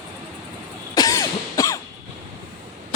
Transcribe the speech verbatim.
(no speech)